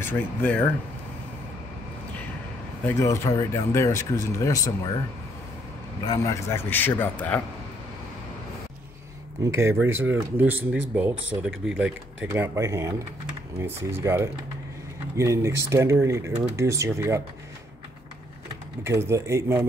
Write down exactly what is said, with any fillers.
It's right there. That goes probably right down there and screws into there somewhere. But I'm not exactly sure about that. Okay, I've already sort of loosened these bolts so they could be like taken out by hand. You can see he's got it. You need an extender, you need a reducer if you got, because the eight millimeter